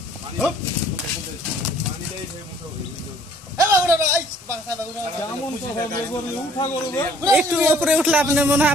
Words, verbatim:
একটু উপরে উঠলে আপনি মনে হয়